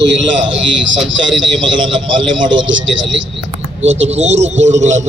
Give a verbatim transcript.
ಎಲ್ಲ ಈ ಸಂಚಾರಿ ನಿಯಮಗಳನ್ನು ಪಾಲನೆ ಮಾಡುವ ದೃಷ್ಟಿನಲ್ಲಿ ಇವತ್ತು ನೂರು ಬೋರ್ಡ್ಗಳನ್ನು